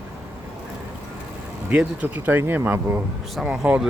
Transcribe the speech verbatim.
Biedy to tutaj nie ma, bo samochody